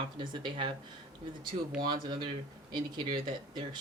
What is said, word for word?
confidence that they have. With the Two of Wands, another indicator that they're